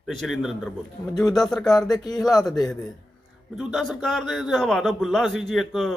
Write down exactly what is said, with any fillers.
ਤੇ ਸ਼੍ਰੀ ਨਰਿੰਦਰ ਮੋਦੀ। ਮੌਜੂਦਾ ਸਰਕਾਰ ਦੇ ਕੀ ਹਾਲਾਤ ਦੇਖਦੇ? ਮੌਜੂਦਾ ਸਰਕਾਰ ਦੇ ਹਵਾ ਦਾ ਬੁੱਲਾ ਸੀ ਜੀ ਇੱਕ